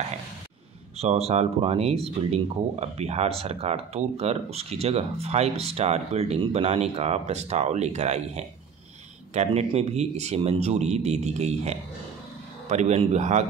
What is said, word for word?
है। सौ साल पुरानी इस बिल्डिंग को अब बिहार सरकार तोड़कर उसकी जगह फाइव स्टार बिल्डिंग बनाने का प्रस्ताव लेकर आई है। कैबिनेट में भी इसे मंजूरी दे दी गई है। परिवहन विभाग